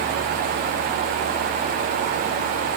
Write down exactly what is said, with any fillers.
(no speech)